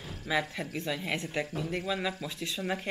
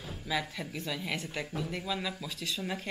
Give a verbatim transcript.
mert hát bizony helyzetek mindig vannak, most is vannak